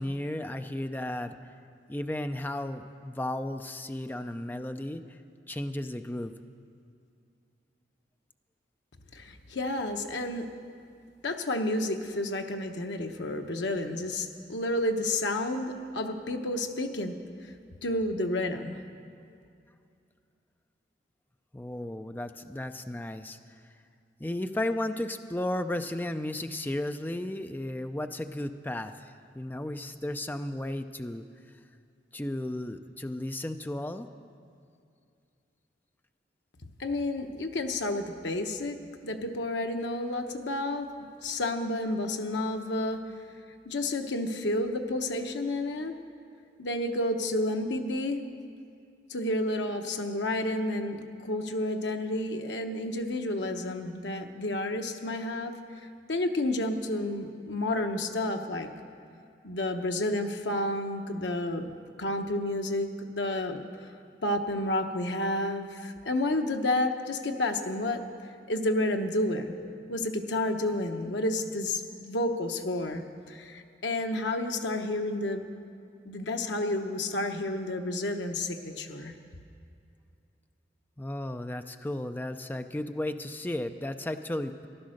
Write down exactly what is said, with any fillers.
Here I hear that even how vowels sit on a melody changes the groove. Yes, and that's why music feels like an identity for Brazilians. It's literally the sound of people speaking through the rhythm. Oh, that's that's nice. If I want to explore Brazilian music seriously, uh, what's a good path? You know, is there some way to to to listen to all? I mean, you can start with the basic that people already know lots about samba and bossa nova, just so you can feel the pulsation in it. Then you go to M P B to hear a little of songwriting and cultural identity and individualism that the artist might have. Then you can jump to modern stuff like the Brazilian funk, the country music, the pop and rock we have. And while you do that, just keep asking what is the rhythm doing? What's the guitar doing? What is this vocals for? And how you start hearing the that's how you will start hearing the Brazilian signature. Oh, that's cool. That's a good way to see it. That's actually